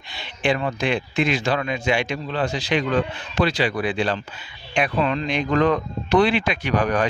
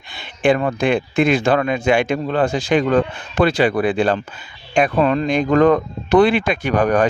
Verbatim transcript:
এর মধ্যে তিরিশ ধরনের যে আইটেমগুলো আছে সেইগুলো পরিচয় করে দিলাম। এখন এগুলো তৈরিটা কিভাবে হয়